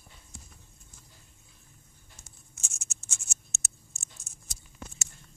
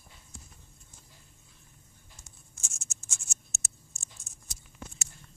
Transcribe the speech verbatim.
(no speech)